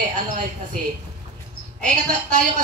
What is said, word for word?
Ano kasi, eh tayo kasi